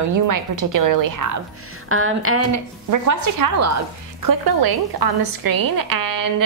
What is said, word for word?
you might particularly have. Um, and request a catalog. Click the link on the screen and